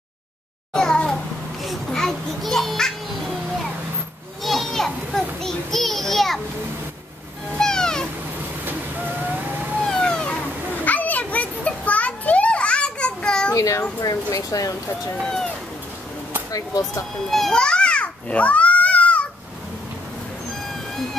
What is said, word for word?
You know, we're gonna make sure I don't touch any breakable stuff in there. Yeah.